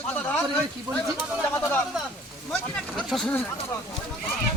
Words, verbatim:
কি বলছি